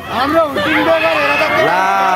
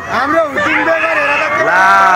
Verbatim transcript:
हाम्रो हुटिङ बेगर हेर त